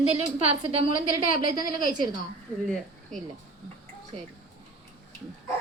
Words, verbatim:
എന്തെങ്കിലും പാരസെറ്റമോൾ എന്തെങ്കിലും ടാബ്ലറ്റ് എന്തെങ്കിലും കഴിച്ചിരുന്നോ? ഇല്ല ഇല്ല ശരി.